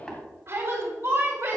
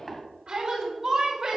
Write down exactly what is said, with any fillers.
I was born for